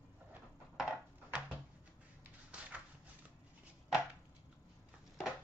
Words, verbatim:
(no speech)